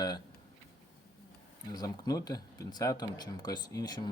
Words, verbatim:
замкнути пінцетом чи якось іншим